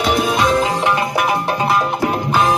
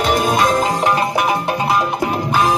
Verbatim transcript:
(no speech)